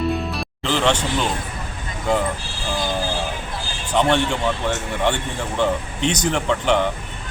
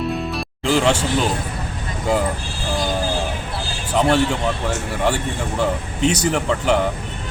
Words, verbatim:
ఈరోజు రాష్ట్రంలో ఒక సామాజిక మార్పు అదేవిధంగా రాజకీయంగా కూడా బీసీల పట్ల